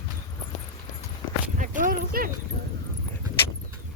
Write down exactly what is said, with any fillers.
આ ઢોર ઉકેડ